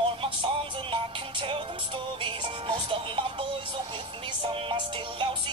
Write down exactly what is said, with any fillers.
all my songs and I can tell them stories. Most of my boys are with me, some are still out.